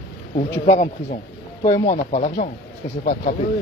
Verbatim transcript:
Ou tu pars en prison. Toi et moi, on n'a pas l'argent, parce qu'on ne s'est pas attrapé.